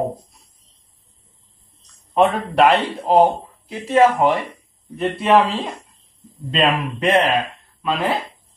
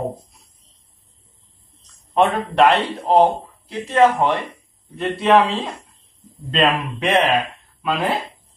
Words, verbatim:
অর্থাৎ diet of কেতিয়া হয় যেতিয়া আমি ব্যায়াম বে মানে